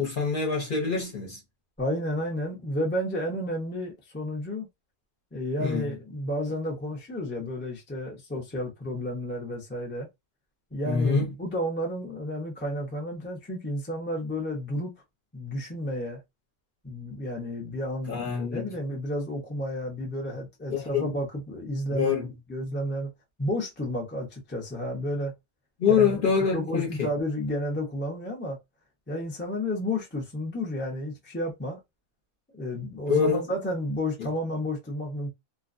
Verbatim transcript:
sanmaya başlayabilirsiniz. Aynen aynen ve bence en önemli sonucu e, yani Hmm. bazen de konuşuyoruz ya böyle işte sosyal problemler vesaire. Hı Yani hı. bu da onların önemli kaynaklarından bir tanesi. Çünkü insanlar böyle durup düşünmeye, yani bir an Aa, ne evet. bileyim biraz okumaya, bir böyle et- etrafa Doğru. bakıp izleme, Doğru. gözlemleme, boş durmak açıkçası. Ha böyle yani Doğru. Türkçe'de Doğru. boş Tabii bir ki. tabir genelde kullanılmıyor ama ya insanlar biraz boş dursun, dur yani hiçbir şey yapma. Ee, o zaman Doğru. zaten boş, tamamen boş durmak mümkün.